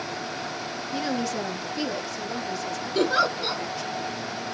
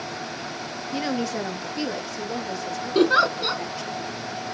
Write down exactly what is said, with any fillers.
You know he said I'm Felix. He loved us as well.